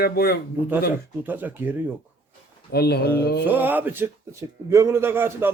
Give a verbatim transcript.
Boyun tutacak, tutacak yeri yok. Allah Allah. Ee, so abi çıktı çıktı. Gönlü de kaçtı.